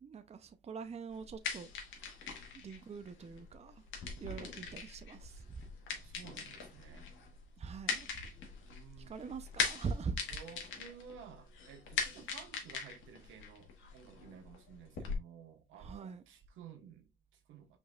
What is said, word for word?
なんかそこら辺をちょっとリグールというかいろいろ聞いたりしてます。はい。聞かれますか？僕はえっとちょっとパンクが入ってる系の音楽になるかもしれないですけども、あの、はい、聞くん聞くのか